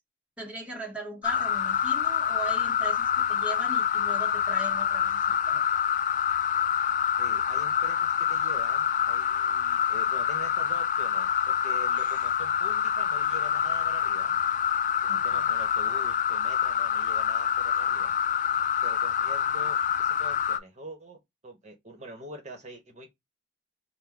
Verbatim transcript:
tendría que rentar un carro, me imagino, o hay empresas que te llevan y, y luego te traen otra vez desempleado. Sí, hay empresas que te llevan, hay, eh, bueno, tienes estas dos opciones, porque locomoción pública no llega nada para arriba, si uh-huh. tomas un autobús, un metro, no, no llega nada para arriba, te recomiendo esas dos opciones, o, o eh, un, bueno, un Uber te va a salir muy